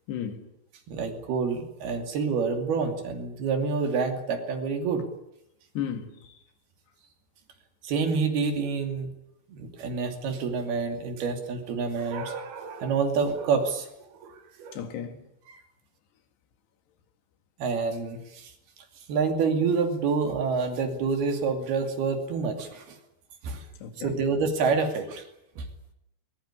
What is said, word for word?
Hmm. like gold and silver and bronze, and the army was ranked that time very good. Hmm. Same he did in a national tournament, international tournaments, and all the cups. Okay. And like the Europe, do uh, the doses of drugs were too much, so Okay. there was a side effect.